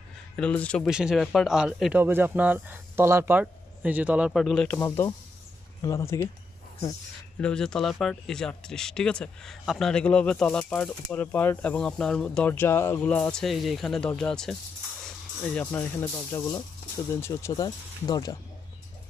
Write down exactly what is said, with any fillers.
এটা হলো যে চব্বিশ ইঞ্চি ব্যাক পার্ট। আর এটা হবে যে আপনার তলার পার্ট, এই যে তলার পার্টগুলো একটা মাপ দাও মাথা থেকে, হ্যাঁ এটা হচ্ছে তলার পার্ট, এই যে আটত্রিশ, ঠিক আছে। আপনার এগুলো হবে তলার পার্ট, উপরের পার্ট, এবং আপনার দরজাগুলো আছে, এই যে এখানে দরজা আছে, এই যে আপনার এখানে দরজাগুলো চোদ্দ ইঞ্চি উচ্চতার দরজা।